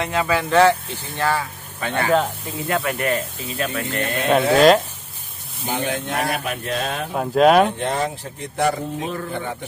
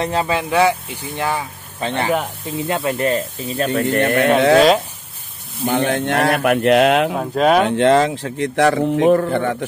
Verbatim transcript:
Tingginya pendek, isinya banyak. Ada tingginya pendek, tingginya, tingginya pendek. pendek. Malainya panjang, panjang, panjang sekitar umur tiga ratus